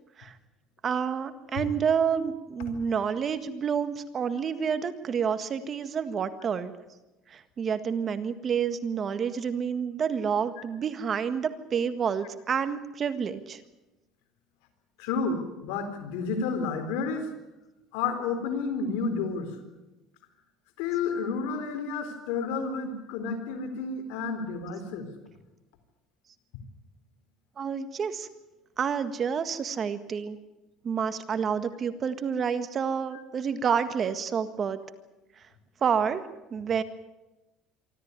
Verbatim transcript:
Uh, and uh, knowledge blooms only where the curiosity is uh, watered. Yet in many places, knowledge remains the locked behind the paywalls and privilege. True, but digital libraries are opening new doors. Still, rural areas struggle with connectivity and devices. Uh, yes, a just society must allow the people to rise the regardless of birth. For when